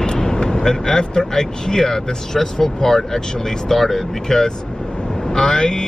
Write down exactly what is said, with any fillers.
And after IKEA, the stressful part actually started, because I